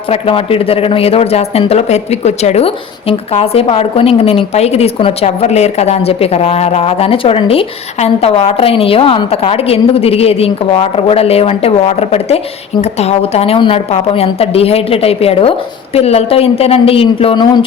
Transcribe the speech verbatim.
అక్కడ అటు ఇటు తిరగడం ఏదో ఒకటి చేస్తాను. ఇంతలో హెత్విక్ వచ్చాడు. ఇంకా కాసేపు ఆడుకొని ఇంక నేను పైకి తీసుకుని వచ్చి ఎవ్వరు లేరు కదా అని చెప్పి రా రాగానే చూడండి ఎంత వాటర్ అయినాయో. అంత కాడికి ఎందుకు తిరిగేది, ఇంకా వాటర్ కూడా లేవంటే వాటర్ పడితే ఇంకా తాగుతానే ఉన్నాడు పాపం. ఎంత డిహైడ్రేట్ అయిపోయాడు. పిల్లలతో ఇంతేనండి, ఇంట్లోనూ